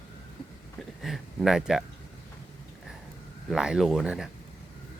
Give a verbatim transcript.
น่าจะหลายโลนะเนี่ย